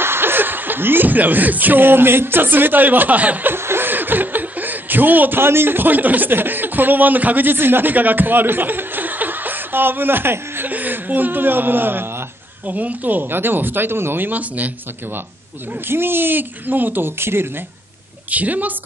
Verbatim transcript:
いいな、今日めっちゃ冷たいわ。今日ターニングポイントにしてこの晩の確実に何かが変わるわ。危ない、本当に危ない。あ、本当。いやでもふたりとも飲みますね、酒は。君飲むと切れるね。切れますか？